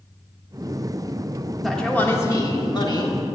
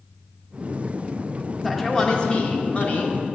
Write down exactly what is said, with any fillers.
Doctor one is he, money.